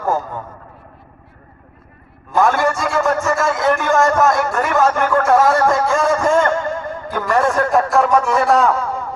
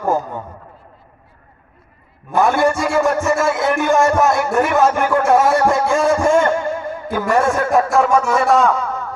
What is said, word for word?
मालवीय जी के बच्चे का वीडियो आया था, एक गरीब आदमी को डरा रहे थे, कह रहे थे कि मेरे से टक्कर मत लेना,